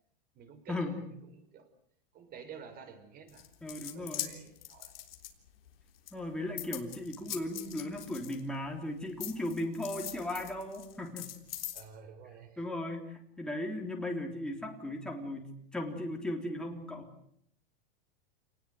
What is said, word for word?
Mình cũng tiếc thôi, mình cũng kiểu cũng đấy đều là gia đình mình hết mà. Ờ đúng rồi. Rồi với lại kiểu chị cũng lớn lớn hơn tuổi mình mà, rồi chị cũng chiều mình thôi, chiều ai đâu. Ờ đúng rồi. Đúng rồi. Thì đấy, nhưng bây giờ chị sắp cưới chồng rồi, chồng chị có chiều chị không cậu?